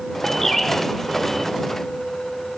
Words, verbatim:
(no speech)